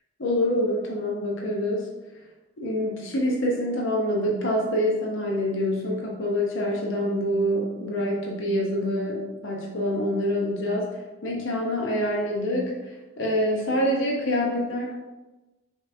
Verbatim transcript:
Olur, olur. Tamam, bakarız. Imm, kişi listesini tamamladık. Pastayı sen hallediyorsun. Kapalı Çarşı'dan bu Bright to be yazılı taç falan onları alacağız. Mekânı ayarladık. Eee, sadece kıyafetler